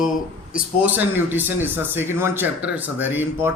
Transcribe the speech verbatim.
So sports and nutrition is the second one chapter. It's a very important